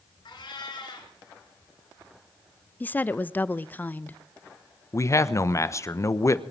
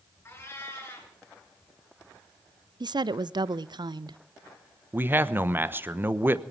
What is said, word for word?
He said it was doubly kind. We have no master, no whip,